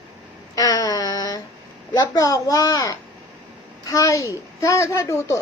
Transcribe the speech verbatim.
อ่ารับรองว่าไพ่ถ้าถ้าดูตัว